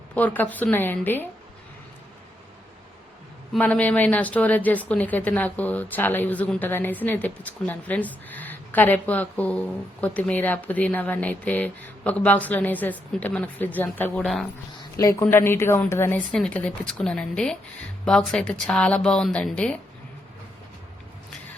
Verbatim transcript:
Four cups ఉన్నాయండి. మనం ఏమైనా స్టోరేజ్ చేసుకునేకైతే నాకు చాలా యూజ్గా ఉంటుంది అనేసి నేను తెప్పించుకున్నాను ఫ్రెండ్స్. కరివేపాకు, కొత్తిమీర, పుదీనా అవన్నీ అయితే ఒక బాక్స్లో వేసేసుకుంటే మనకు ఫ్రిడ్జ్ అంతా కూడా లేకుండా నీట్గా ఉంటుంది అనేసి నేను ఇట్లా తెప్పించుకున్నానండి. బాక్స్ అయితే చాలా బాగుందండి.